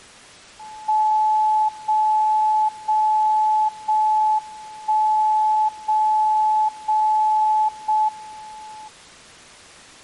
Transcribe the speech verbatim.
(no speech)